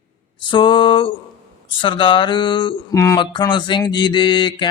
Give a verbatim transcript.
ਸੋ ਸਰਦਾਰ ਮੱਖਣ ਸਿੰਘ ਜੀ ਦੇ